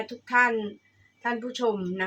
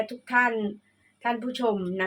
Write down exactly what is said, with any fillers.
ทุกท่านท่านผู้ชมนะ